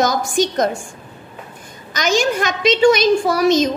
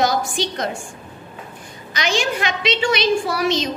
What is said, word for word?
job seekers. I am happy to inform you